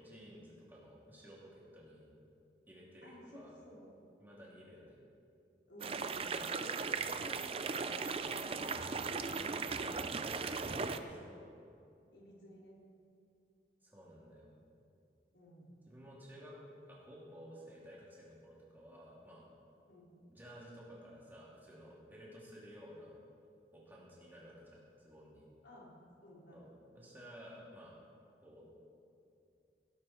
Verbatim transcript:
ジーンズとかの後ろポケットに入れてるのが未だにいるよね。うん、いびつにね。そうなんだよ。うん、自分も中学あ高校生大学生の頃とかはまあ、うん、ジャージとかからさ普通のベルトするようなこうパンツになるわけじゃん、ズボンに。ああ、うん、なるほど。そしたらまあこう